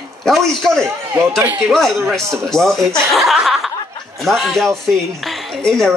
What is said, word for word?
Oh, he's got it! Well, don't give right. it to the rest of us. Well, it's Matt and Delphine in their